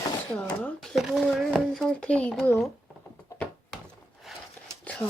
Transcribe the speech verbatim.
자, 개봉을 한 상태이고요. 자,